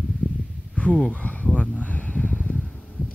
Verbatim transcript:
Фух, ладно.